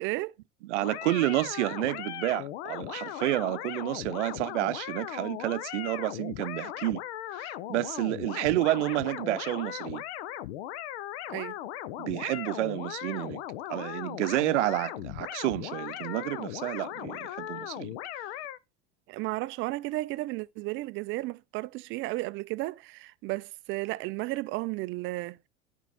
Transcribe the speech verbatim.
إيه؟ على كل ناصية هناك بتباع، على حرفيًا على كل ناصية، أنا واحد صاحبي عاش هناك حوالي ثلاث سنين أو أربع سنين كان بيحكي لي، بس ال الحلو بقى إن هُم هناك بيعشقوا المصريين. أيوه. بيحبوا فعلًا المصريين هناك، على يعني الجزائر على عك عكسهم شوية، لكن المغرب نفسها لأ، بيحبوا المصريين. ما أعرفش، هو أنا كده، كده بالنسبة لي الجزاير ما فكّرتش فيها أوي قبل كده، بس لأ المغرب آه من ال